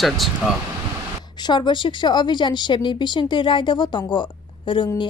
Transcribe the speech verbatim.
Church. Sorbo Shiksha Ovijan Shebni Bishingti Raida Votongo. Rungni